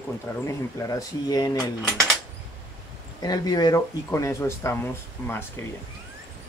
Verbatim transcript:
encontrar un ejemplar así en el, en el vivero, y con eso estamos más que bien.